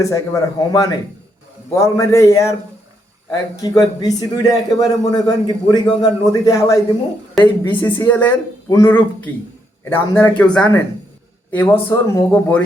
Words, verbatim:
একেবারে সমানে বল মেরে ইয়ার কি কয় বিসি দুইটা একেবারে মনে করেন কি বুড়িগঙ্গার নদীতে হালাই দিমু। এই বিসিসিএল এর পূর্ণরূপ কি এটা আপনারা কেউ জানেন? এবছর মগো